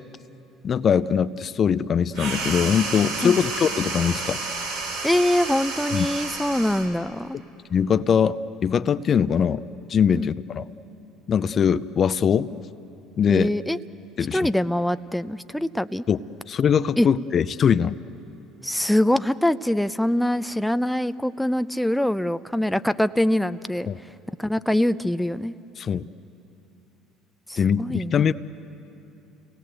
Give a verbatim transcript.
仲良くなってストーリーとか見てたんだけど、本当、それこそ京都とか見てた。えー、本当うん。にそうなんだ。浴衣、浴衣っていうのかな、ジンベエっていうのかな、なんかそういう和装で、えー、え、てるでしょ。一人で回ってんの？一人旅？そう。それがかっえ、こよくて、一人なの。すごい。二十歳でそんな知らない異国の地うろうろカメラ片手になんて、なかなか勇気いるよね。そう。で、す見、ごいね。見た目